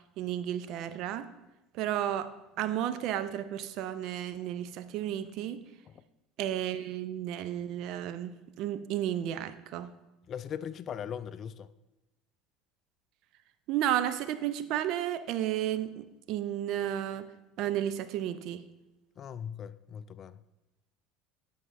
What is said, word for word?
in Inghilterra, però a molte altre persone negli Stati Uniti e nel, in India, ecco. La sede principale è a Londra, giusto? No, la sede principale è in, eh, eh, negli Stati Uniti. Ah, ok, molto bene.